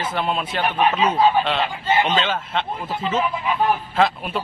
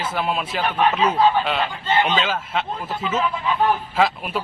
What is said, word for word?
Sesama manusia tentu perlu uh, membela hak untuk hidup, hak untuk